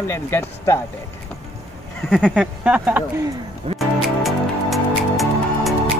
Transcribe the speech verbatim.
Let's get started.